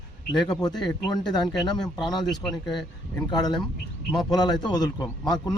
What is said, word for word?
లేకపోతే ఎటువంటి దానికైనా మేము ప్రాణాలు తీసుకొని వెనకాడలేం, మా పొలాలు అయితే వదులుకోం. మాకున్న